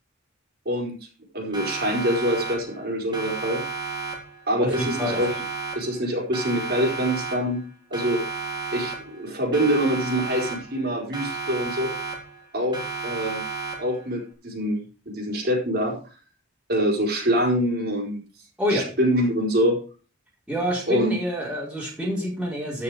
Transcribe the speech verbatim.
Und also, es scheint ja so, als wär's in Arizona der Fall. Aber Auf ist jeden es nicht Fall. auch ist es nicht auch bisschen gefährlich, wenn's dann also, ich verbinde immer mit diesem heißen Klima, Wüste und so, auch äh, auch mit diesen mit diesen Städten da, äh, so Schlangen und Oh ja. Spinnen und so. Ja, Spinnen Und eher also, Spinnen sieht man eher sel